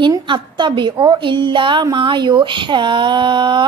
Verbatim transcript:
in അത്തബിഉ ഇല്ലാ മാ യുഹാ